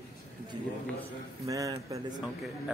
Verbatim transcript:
जी मैं पहले सॉन्ग के